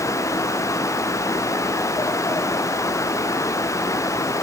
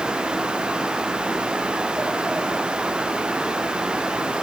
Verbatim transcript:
(no speech)